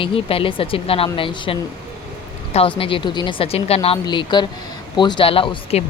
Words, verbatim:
ही पहले सचिन का नाम मेंशन था, उसमें जेठू जी ने सचिन का नाम लेकर पोस्ट डाला, उसके